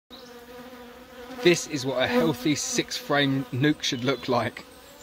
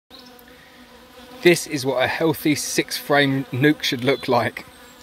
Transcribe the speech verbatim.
This is what a healthy six frame nuke should look like.